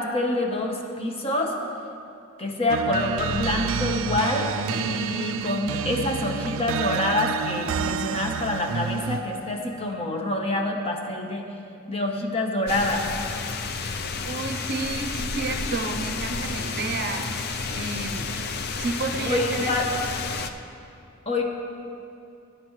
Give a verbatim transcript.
pastel de dos pisos que sea color blanco igual y con esas hojitas doradas que mencionabas para la cabeza, que esté así como rodeado el pastel de, de hojitas doradas. Oh, sí, cierto, me encanta la idea. Eh, sí podría ser. Hoy